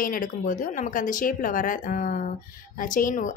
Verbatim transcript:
chain எடுக்கும்போது நமக்கு அந்த ஷேப்பில் வர செயின்